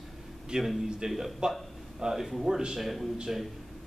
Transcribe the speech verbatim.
given these data. But uh, if we were to say it, we would say